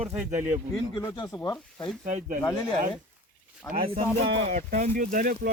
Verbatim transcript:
Size झाली आहे, तीन किलोच्या वर साईज साईज झालेली आहे. आणि समजा अठ्ठावन्न दिवस झाले प्लॉट